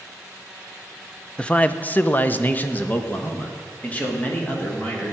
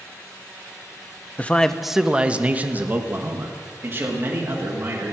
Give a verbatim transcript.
The five civilized nations of Oklahoma can show many other minor